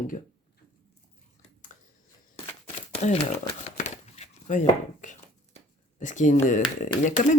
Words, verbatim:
Alors, voyons donc. Parce qu'il y a, une, il y a quand même